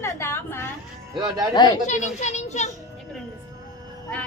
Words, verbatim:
దామా ఇగో daddy నించో నించో నించో ఇక్కడ ఉండు